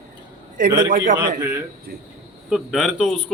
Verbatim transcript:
एक डर की बात है तो डर तो उसको